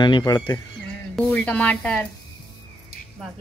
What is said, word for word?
नहीं पड़ते। फूल टमाटर